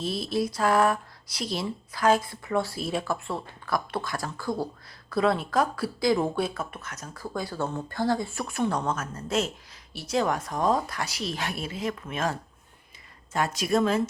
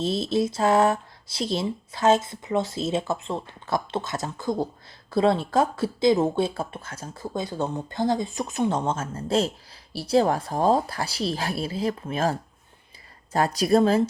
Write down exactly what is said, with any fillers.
이 일 차 식인 사 엑스 플러스 일의 값도, 값도 가장 크고, 그러니까 그때 로그의 값도 가장 크고 해서 너무 편하게 쑥쑥 넘어갔는데, 이제 와서 다시 이야기를 해보면, 자, 지금은